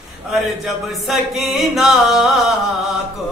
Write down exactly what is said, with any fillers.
अरे जब सकीना को